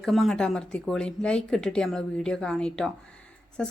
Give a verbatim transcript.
ലൈക്കും അങ്ങോട്ട് അമർത്തിക്കോളിയും. ലൈക്ക് ഇട്ടിട്ട് നമ്മളെ വീഡിയോ കാണിട്ടോ.